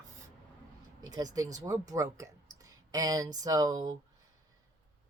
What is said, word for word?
because things were broken. And so